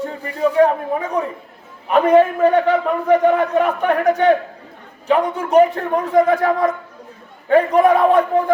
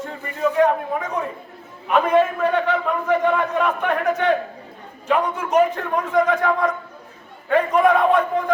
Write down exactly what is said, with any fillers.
ভিডিওকে আমি মনে করি আমি এই এলাকার মানুষের যারা আজকে রাস্তায় হেঁটেছে যতদূর গলছির মানুষের কাছে আমার এই গলার আওয়াজ পৌঁছে